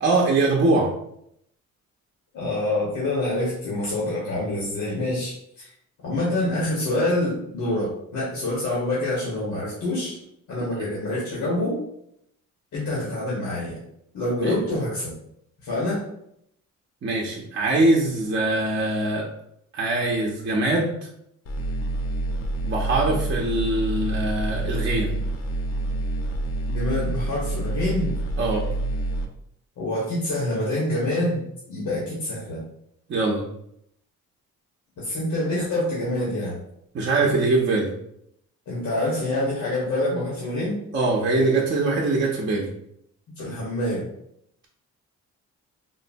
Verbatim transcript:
اه، اليربوع. اه كده انا عرفت مصادرك عاملة ازاي. ماشي. عامة اخر سؤال دورك، لا سؤال صعب بقى كده عشان لو ما عرفتوش، انا ما جا- ما عرفتش اجاوبه، انت هتتعادل معايا، لو جاوبته ماشي. هكسب. فانا ماشي، عايز آه عايز جماد بحرف ال- آه، الغين. جماد بحرف الغين. اه. هو اكيد سهلة، ما دام جماد يبقى اكيد سهلة. يلا. بس انت ليه اخترت جماد يعني؟ مش عارف اللي جه في بالي. انت عارف يعني حاجة في بالك بحرف الغين؟ اه، هي اللي جت الوحيدة اللي جت في بالي. في الحمام.